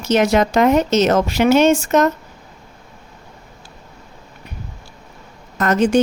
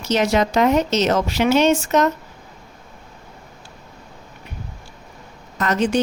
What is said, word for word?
किया जाता है? ए ऑप्शन है इसका। आगे देखिए